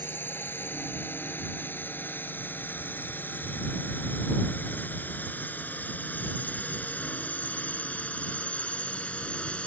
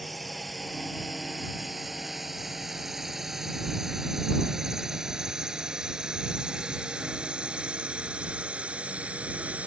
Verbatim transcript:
(no speech)